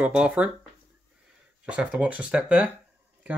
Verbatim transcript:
Bathroom. Just have to watch the step there.